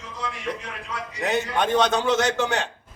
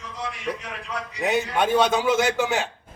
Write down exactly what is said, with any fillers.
મારી વાત સાંભળો સાહેબ તમે